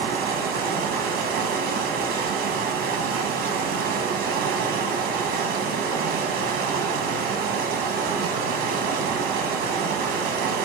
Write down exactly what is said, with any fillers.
(no speech)